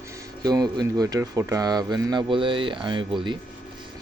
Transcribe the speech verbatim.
কেউ ইনকিউবেটর ফোটাবেন না বলেই আমি বলি।